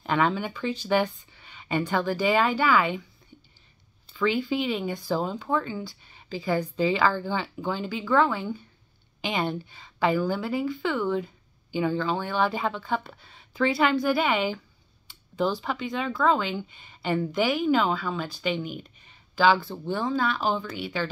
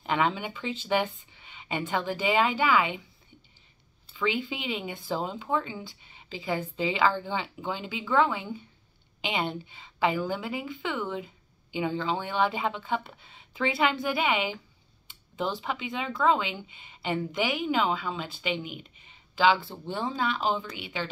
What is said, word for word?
and I'm going to preach this until the day I die. Free feeding is so important because they are go going to be growing, and by limiting food, you know, you're only allowed to have a cup three times a day. Those puppies are growing and they know how much they need. Dogs will not overeat their